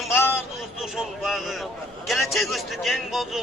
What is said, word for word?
Bağ dostuşum bağı, gelecek üstü gen bozu.